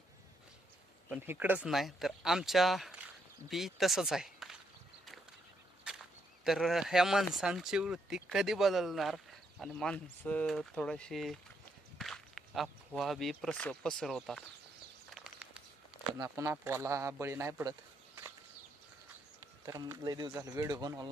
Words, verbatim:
पण इकडंच नाही तर आमच्या बी तसंच आहे. तर ह्या माणसांची वृत्ती कधी बदलणार आणि माणसं थोडीशी अफवा बी प्रस पसरवतात, पण आपण अफवाला बळी नाही पडत. तर लय दिवस झाले व्हिडिओ बनवला